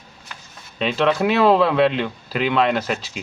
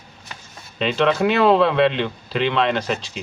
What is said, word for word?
यहीं तो रखनी है वो वैल्यू थ्री माइनस एच की।